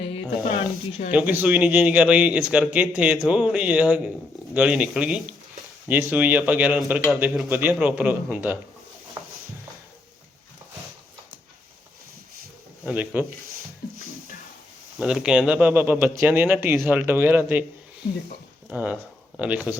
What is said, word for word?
ਇਹ ਤਾਂ ਪੁਰਾਣੀ ਟੀ-ਸ਼ਰਟ ਕਿਉਂਕਿ ਸੂਈ ਨਹੀਂ ਚੇਂਜ ਕਰ ਰਹੀ ਇਸ ਕਰਕੇ ਇੱਥੇ ਥੋੜੀ ਜਿਹੀ ਗਲੀ ਨਿਕਲ ਗਈ। ਜੇ ਸੂਈ ਆਪਾਂ ਗਿਆਰਾਂ ਨੰਬਰ ਕਰਦੇ ਫਿਰ ਵਧੀਆ ਪ੍ਰੋਪਰ ਹੁੰਦਾ। ਆ ਦੇਖੋ ਮਤਲਬ ਕਹਿੰਦਾ ਭਾਵ ਆਪਾਂ ਬੱਚਿਆਂ ਦੀ ਨਾ ਟੀ ਸ਼ਰਟ ਵਗੈਰਾ ਤੇ ਹਾਂ ਆ ਦੇਖੋ